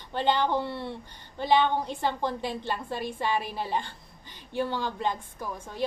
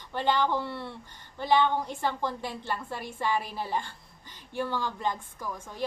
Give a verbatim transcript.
Wala akong, wala akong isang content lang, sari-sari na lang yung mga vlogs ko. So,